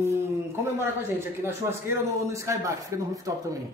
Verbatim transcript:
Comemorar com a gente aqui na churrasqueira ou no, no Skybar, que fica no rooftop também.